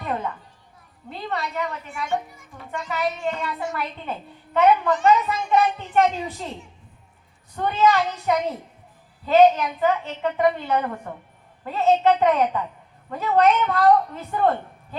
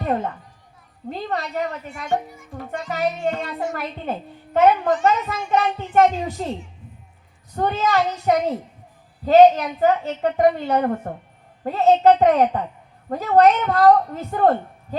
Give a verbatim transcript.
ठेवला. मी माझ्या वतीने, आता तुमचं काय असं माहिती नाही, कारण मकर संक्रांतीच्या दिवशी सूर्य आणि शनी हे यांचं एकत्र मिलन होतं, म्हणजे एकत्र येतात, म्हणजे वैर भाव विसरून